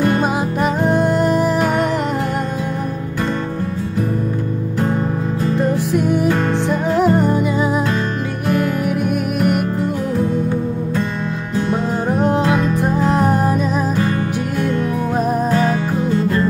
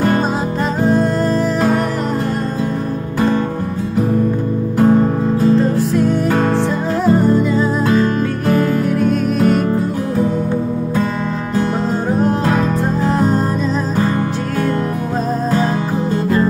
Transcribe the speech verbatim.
mata, tersiksanya diriku, merontanya jiwaku.